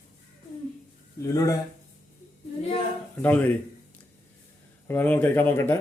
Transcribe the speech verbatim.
ലുലുടെ രണ്ടാമത് പേര് അപ്പോൾ വേറെ കഴിക്കാൻ നോക്കട്ടെ.